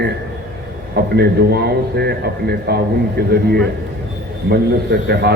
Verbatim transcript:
अपने दुआओं से, अपने ताउन के जरिए मजलिस इत्तेहाद